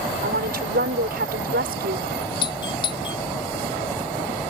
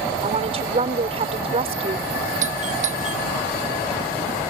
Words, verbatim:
I wanted to run to the captain's rescue.